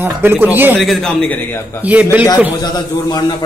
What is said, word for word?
हाँ बिल्कुल, ये तरीके से काम नहीं करेगी आपका, ये बिल्कुल बहुत ज्यादा जोर मारना